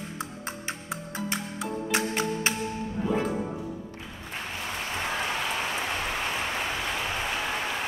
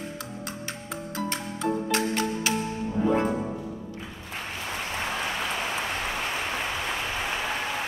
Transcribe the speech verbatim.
(no speech)